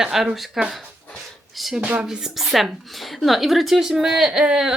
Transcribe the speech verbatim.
A Ruśka się bawi z psem. No i wróciłyśmy... E,